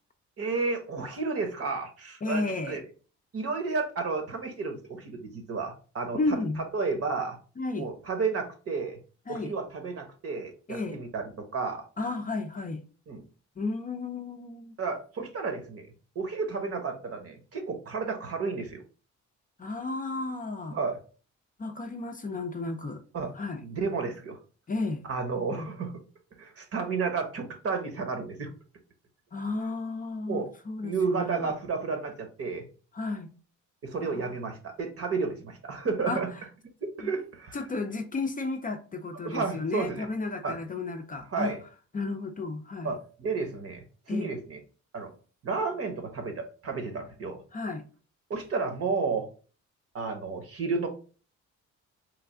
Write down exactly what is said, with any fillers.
えー、お昼ですか。えあちょっとね、え、いろいろや、あの、試してるんです、お昼って実は。あの、た、うん。例えば、はい。もう食べなくて、お昼はい。は食べなくてやってええ。みたりとか、あ、はい、はい。うん。うーん。だからそしたらですね、お昼食べなかったらね、結構体軽いんですよ。あはあ、わかります、なんとなく。い。まあ、はい。でもですよ。ええ。あの、スタミナが極端に下がるんですよ。ああ、もう、そうです夕方がね。フラフラになっちゃって、はい。でそれをやめました。で、食べるようにしました。あ、ちょっと実験してみたってことですよはい、そうね。ですね。食べなかったらはどうなるか。い。はあ、い。なるほど。はい。あ、でですね、ええ。次ですね、あの、ラーメンとか食べた、食べてたんですよ。はい。そしたらもう、あの、昼の